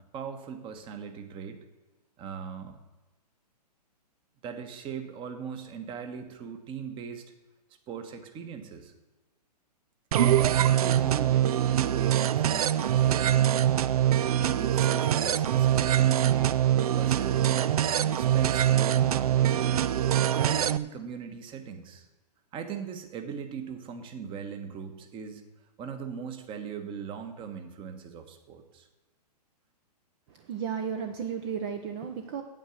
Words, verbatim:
powerful personality trait uh, that is shaped almost entirely through team based sports experiences. Especially in community settings. I think this ability to function well in groups is one of the most valuable long term influences of sports. Yeah, you're absolutely right, you know, because